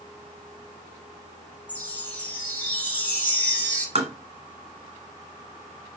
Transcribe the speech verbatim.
(no speech)